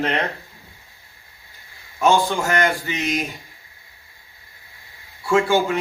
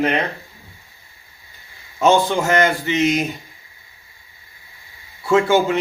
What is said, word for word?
there. Also has the quick opening